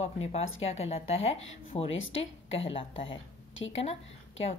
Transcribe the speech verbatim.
अपने पास क्या कहलाता है, फॉरेस्ट कहलाता है। ठीक है ना, क्या